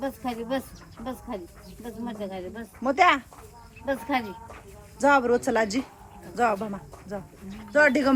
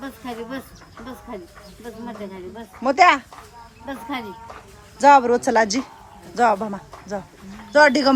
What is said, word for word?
बस खाली बस बस खाली बस मध्ये खाली बस मोत्या बस खाली जाऊ रोज चला आजी जाऊ भामा जाऊ जाऊ